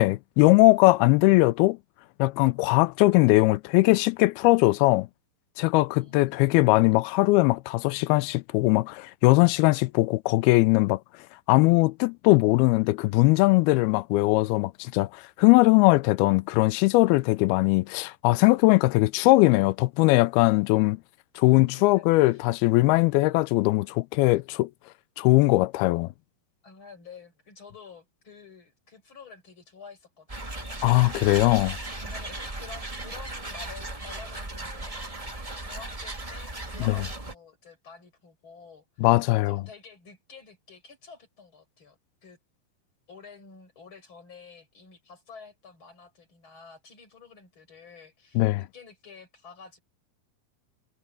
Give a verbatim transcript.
네, 영어가 안 들려도 약간 과학적인 내용을 되게 쉽게 풀어줘서 제가 그때 되게 많이 막 하루에 막 다섯 시간씩 보고 막 여섯 시간씩 보고 거기에 있는 막 아무 뜻도 모르는데 그 문장들을 막 외워서 막 진짜 흥얼흥얼 대던 그런 시절을 되게 많이 아, 생각해보니까 되게 추억이네요. 덕분에 약간 좀 좋은 추억을 다시 리마인드 해가지고 너무 좋게, 조, 좋은 것 같아요. 아, 네. 그 저도 그, 그 프로그램 되게 좋아했었거든요. 아, 그래요? 네, 그런, 그런 말을, 말하는 김에 저학교 네, 드라마도 이제 많이 보고 좀 맞아요. 되게 늦게 늦게 캐치업했던 것 같아요. 그 오랜 오래 전에 이미 봤어야 했던 만화들이나 티비 프로그램들을 네. 늦게 늦게 봐가지고